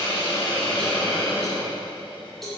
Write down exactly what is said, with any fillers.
(no speech)